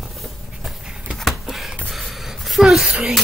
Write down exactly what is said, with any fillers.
First thing.